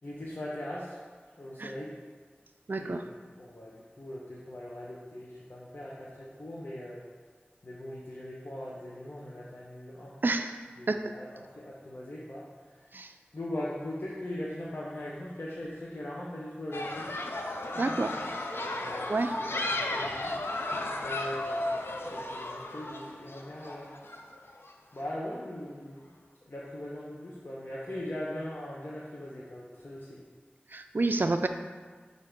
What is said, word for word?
Il était sur la terrasse, sur l'autre série. D'accord. Bon, bah, du coup, euh, peut-être qu'on va le réadopter. Je sais pas, mon père n'est pas très pour, mais, euh, mais bon, il était jamais pour avoir des animaux, on en a quand même eu un. Après, apprivoisé, quoi. Donc, bah, peut-être qu'il va finir par venir avec nous, puis Acha est très galant, pas du tout avec nous. D'accord. Ouais. Euh, bah, ouais, l'apprivoiser un peu plus, quoi. Mais après, il est bien, bien apprivoisé, quoi. Ça aussi. Oui, ça va pas